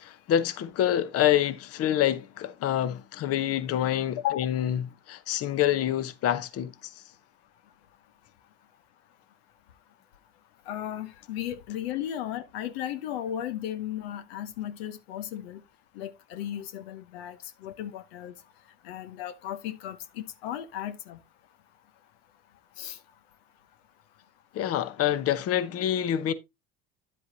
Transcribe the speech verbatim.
That's critical. I feel like uh, we drawing in single-use plastics. Uh, we really are. I try to avoid them uh, as much as possible, like reusable bags, water bottles, and uh, coffee cups. It's all adds up. Yeah, uh, definitely. You've been